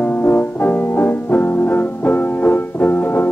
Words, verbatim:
(no speech)